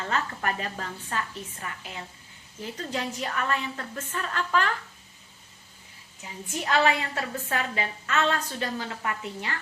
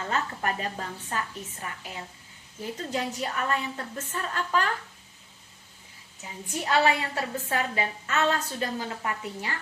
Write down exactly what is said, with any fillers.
Allah kepada bangsa Israel. Yaitu janji Allah yang terbesar apa? Janji Allah yang terbesar dan Allah sudah menepatinya